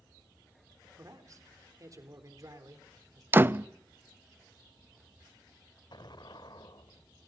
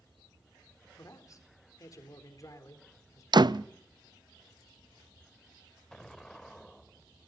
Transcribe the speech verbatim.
Perhaps, answered Morgan dryly.